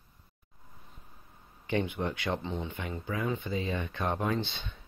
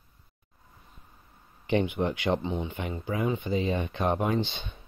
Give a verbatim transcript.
Games Workshop Mornfang Brown for the uh, carbines.